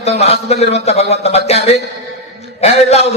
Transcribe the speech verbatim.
ಮಹಾಸದಲ್ಲಿರುವಂತ ಭಗವಂತ ಮತ್ಯಾರ್ರಿ ಇಲ್ಲ